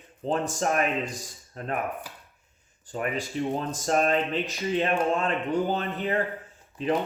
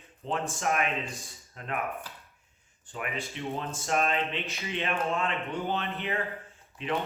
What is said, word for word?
one side is enough. So I just do one side. Make sure you have a lot of glue on here. If you don't